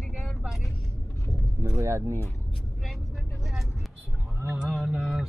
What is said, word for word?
और बारिश मेरे को याद नहीं है। फ्रेंड्स में तो याद नहीं। सुहाना